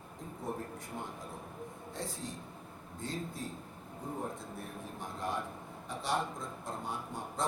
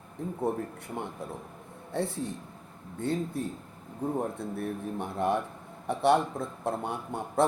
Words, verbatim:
इनको भी क्षमा करो। ऐसी बेनती गुरु अर्जन देव जी महाराज अकाल पुरख परमात्मा प्रभु